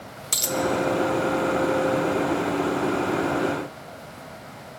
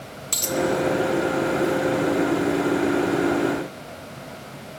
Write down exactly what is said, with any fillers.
(no speech)